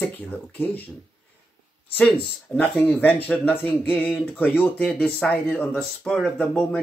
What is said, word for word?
secular occasion. Since nothing ventured, nothing gained, Coyote decided on the spur of the moment